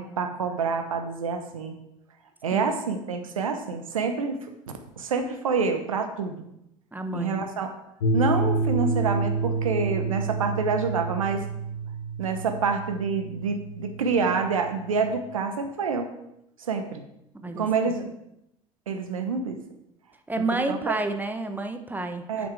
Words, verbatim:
para cobrar, para dizer assim. É assim, tem que ser assim. Sempre, sempre foi eu, para tudo. A mãe. Em relação, não financeiramente, porque nessa parte ele ajudava, mas nessa parte de, de, de criar, de, de educar, sempre foi eu. Sempre. Ai, Como eles, eles mesmos dizem. É mãe então, e pai, né? É mãe e pai. É.